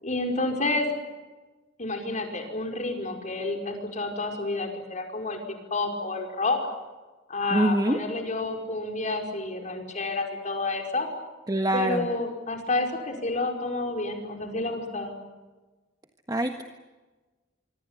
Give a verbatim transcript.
Y entonces, imagínate, un ritmo que él ha escuchado toda su vida, que será como el hip hop o el rock, a Ujú. ponerle yo cumbias y rancheras y todo eso, Claro. pero hasta eso que sí lo ha tomado bien, o sea, sí le ha gustado. Ay,